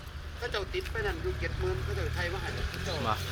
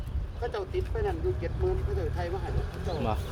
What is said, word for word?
ก็เจ้าติดไปนั่นอยู่เจ็ดหมื่นก็เจ้าไทยมาให้เจ้า